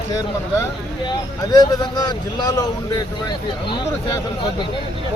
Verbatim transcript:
చైర్మన్గా, అదేవిధంగా జిల్లాలో ఉండేటువంటి అందరూ శాసనసభ్యులు